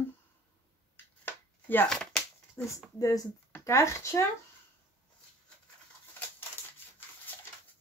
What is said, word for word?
ja, dus dit is het kaartje.